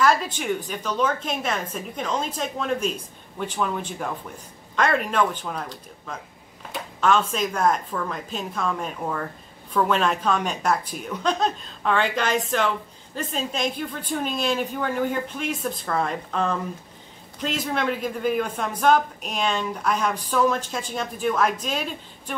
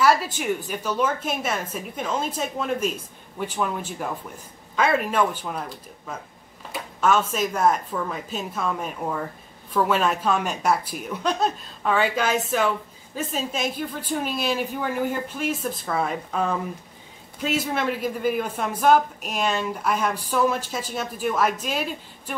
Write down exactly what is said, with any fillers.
had to choose, if the Lord came down and said, you can only take one of these, which one would you go with? I already know which one I would do, but I'll save that for my pinned comment or for when I comment back to you. All right, guys. So, listen, thank you for tuning in. If you are new here, please subscribe. Um, please remember to give the video a thumbs up. And I have so much catching up to do. I did do